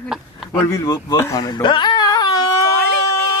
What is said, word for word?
But we'll work, work on it. Don't